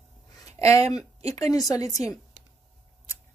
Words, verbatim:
Um iqiniso lithi